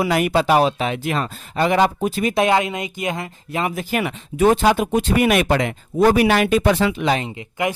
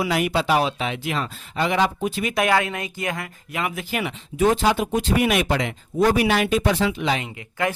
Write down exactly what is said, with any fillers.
नहीं पता होता है। जी हाँ, अगर आप कुछ भी तैयारी नहीं किए हैं, यहाँ आप देखिए ना, जो छात्र कुछ भी नहीं पढ़े वो भी नाइन्टी परसेंट लाएंगे। कैसे